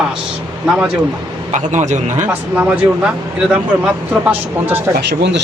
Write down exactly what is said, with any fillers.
পাঁচ নামাজেও না পাঁচ নামাজেও না হ্যাঁ পাঁচ নামাজেও না এর দাম পড়ে মাত্র পাঁচশো পঞ্চাশ টাকা পাঁচশো পঞ্চাশ